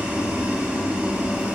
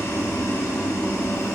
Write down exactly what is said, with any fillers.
(no speech)